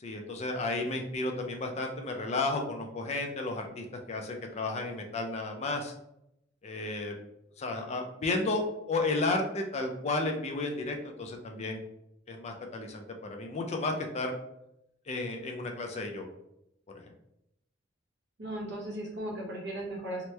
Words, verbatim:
Sí, entonces ahí me inspiro también bastante, me relajo, conozco gente, los artistas que hacen, que trabajan en metal nada más. Eh, o sea, ah, viendo o el arte tal cual en vivo y en directo, entonces también es más catalizante para mí, mucho más que estar eh, en una clase de yoga, por ejemplo. No, entonces sí es como que prefieres mejor así.